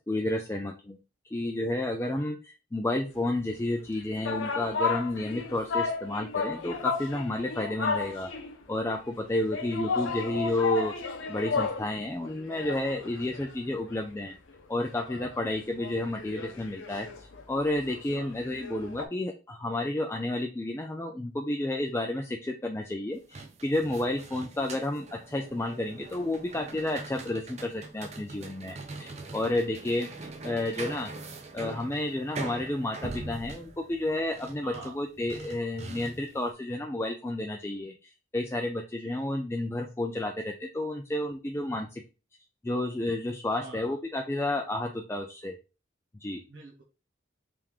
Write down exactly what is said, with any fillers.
पूरी तरह सहमत हूँ कि जो है अगर हम मोबाइल फ़ोन जैसी जो चीज़ें हैं उनका अगर हम नियमित तौर से इस्तेमाल करें तो काफ़ी ज़्यादा हमारे लिए फ़ायदेमंद रहेगा। और आपको पता ही होगा कि यूट्यूब जैसी जो बड़ी संस्थाएँ हैं उनमें जो है ये सब चीज़ें उपलब्ध हैं और काफ़ी ज़्यादा पढ़ाई का भी जो है मटीरियल इसमें मिलता है। और देखिए मैं तो ये बोलूँगा कि हमारी जो आने वाली पीढ़ी ना हमें उनको भी जो है इस बारे में शिक्षित करना चाहिए कि जो मोबाइल फ़ोन का अगर हम अच्छा इस्तेमाल करेंगे तो वो भी काफ़ी ज़्यादा अच्छा प्रदर्शन कर सकते हैं अपने जीवन में। और देखिए अ, जो है ना अ, हमें जो है ना हमारे जो माता-पिता हैं उनको भी जो है अपने बच्चों को ते अ, नियंत्रित तौर से जो है ना मोबाइल फ़ोन देना चाहिए। कई सारे बच्चे जो हैं वो दिन भर फ़ोन चलाते रहते हैं तो उनसे उनकी जो मानसिक जो जो स्वास्थ्य है वो भी काफ़ी ज़्यादा आहत होता है उससे। जी।